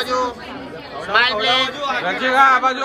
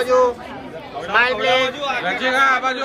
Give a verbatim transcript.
Smile please रखिएगा।